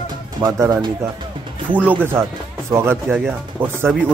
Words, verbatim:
माता रानी का फूलों के साथ स्वागत किया गया और सभी